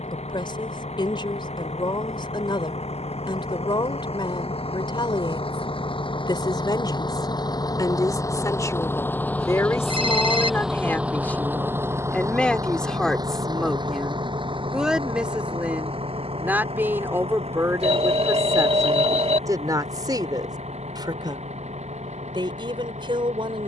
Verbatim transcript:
oppresses, injures, and wrongs another, and the wronged man retaliates. This is vengeance, and is censurable. Very small and unhappy she was, and Matthew's heart smote him. Good Missus Lynde, not being overburdened with perception, did not see this. Africa. They even kill one another.